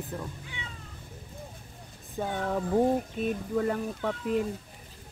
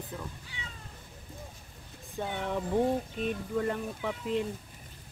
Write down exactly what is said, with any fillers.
So, sa bukid walang papel.